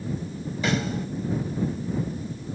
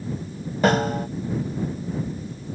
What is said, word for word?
(no speech)